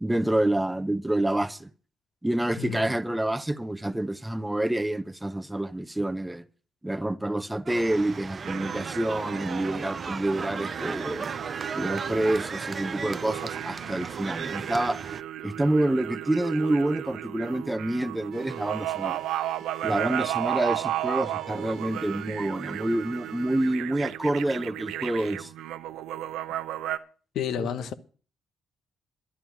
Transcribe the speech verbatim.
dentro de la, dentro de la base. Y una vez que caes dentro de la base, como ya te empezás a mover y ahí empezás a hacer las misiones de, de romper los satélites, la comunicación, liberar, liberar, este, liberar presos, ese tipo de cosas, hasta el final. Está, está muy bueno. Lo que tiene de muy bueno, particularmente a mi entender, es la banda sonora. La banda sonora de esos juegos está realmente muy buena, muy, muy, muy, muy acorde a lo que el juego es. Sí, la banda sonora.